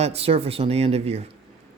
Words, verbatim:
flat surface on the end of your